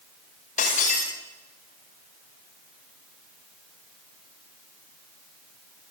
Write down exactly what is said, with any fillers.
(no speech)